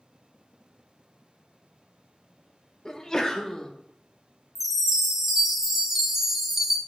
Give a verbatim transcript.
(no speech)